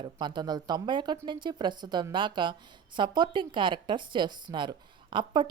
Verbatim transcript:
పంతొమ్మిది వందల తొంభై ఒకటి నుంచి ప్రస్తుతం దాకా సపోర్టింగ్ క్యారెక్టర్స్ చేస్తున్నారు. అప్పటి